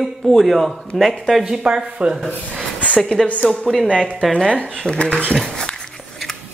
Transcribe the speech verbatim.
Puri, ó, néctar de parfum. Isso aqui deve ser o Puri Néctar, né? Deixa eu ver aqui.